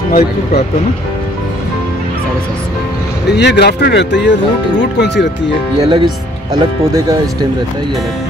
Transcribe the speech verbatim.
Micro crop है ना, साढ़े सात सौ। ये ग्राफ्टेड रहता है, ये रूट रूट कौन सी रहती है? ये अलग अलग पौधे का स्टेम रहता है, ये अलग